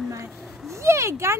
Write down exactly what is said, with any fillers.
My yay, gun